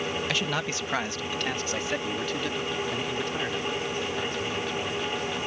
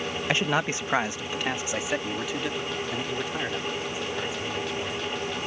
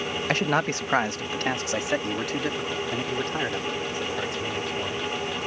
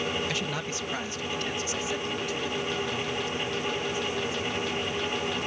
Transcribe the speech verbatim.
I should not be surprised if the tasks I set you were too difficult and that you were tired of them, said Parks with much warmth.